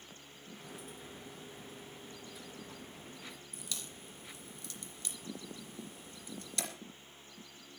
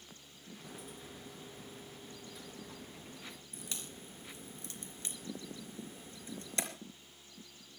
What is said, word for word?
(no speech)